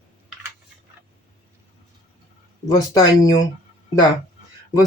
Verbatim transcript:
в останню, да, в